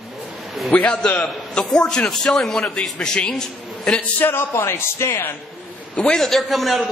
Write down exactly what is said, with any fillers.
We had the, the fortune of selling one of these machines, and it's set up on a stand. The way that they're coming out of the